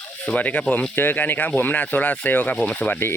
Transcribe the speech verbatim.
สวัสดีครับผมเจอกันอีกครั้งผมหน้าโซล่าเซลล์ครับผมสวัสดี